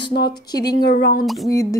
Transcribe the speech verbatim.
not kidding around with